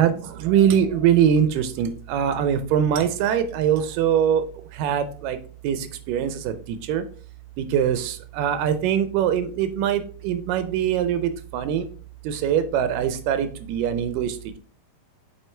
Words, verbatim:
That's really, really interesting. Uh, I mean, from my side, I also had like this experience as a teacher because uh, I think, well, it, it might it might be a little bit funny to say it, but I studied to be an English teacher.